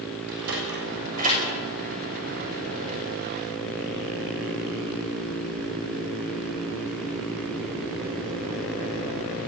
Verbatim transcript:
(no speech)